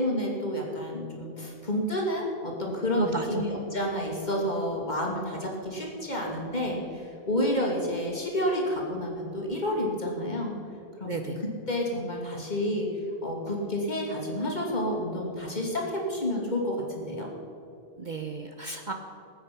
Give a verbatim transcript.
때문에 또 약간 좀 붕 뜨는 어떤 그런 어 느낌이 맞아요. 없지 않아 있어서 마음을 다잡기 쉽지 않은데 오히려 이제 십이 월이 가고 나면 또 일 월이 오잖아요. 그럼 네네. 그때 정말 다시 어 굳게 새해 다짐하셔서 운동 다시 시작해 보시면 좋을 것 같은데요. 네. 아